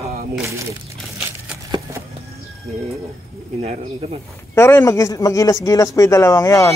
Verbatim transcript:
Amuli mo. May inaramdaman. Pero yun, mag-gilas-gilas po yung dalawang yan.